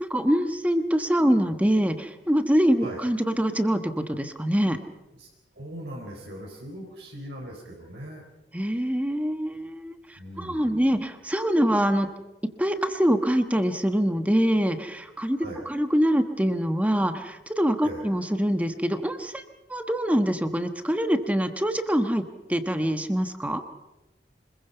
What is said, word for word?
なんか温泉とサウナで、なんか随分はい。感じ方が違うってことですかね？そうなんですよね。すごく不思議なんですけどね。へえ。うまあん。ね、サウナはあの、いっぱい汗をかいたりするので、体はい。が軽くなるっていうのは、ちょっと分かる気ええ。もするんですけど、温泉はどうなんでしょうかね？疲れるっていうのは長時間入ってたりしますか？